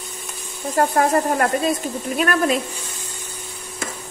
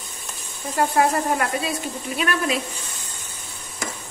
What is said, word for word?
तो साफ साफ हालात है, इसकी पुतलियां ना बने।